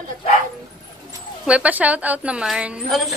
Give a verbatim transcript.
May pa-shoutout naman. Ano